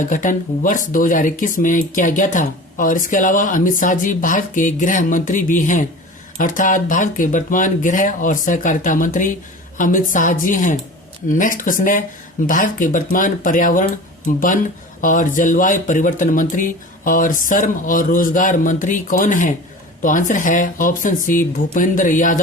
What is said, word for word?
गठन वर्ष दो हज़ार इक्कीस में किया गया था और इसके अलावा अमित शाह जी भारत के गृह मंत्री भी हैं, अर्थात भारत के वर्तमान गृह और सहकारिता मंत्री अमित शाह जी हैं। नेक्स्ट क्वेश्चन है, भारत के वर्तमान पर्यावरण, वन और जलवायु परिवर्तन मंत्री और श्रम और रोजगार मंत्री कौन हैं? तो आंसर है ऑप्शन सी, भूपेंद्र यादव।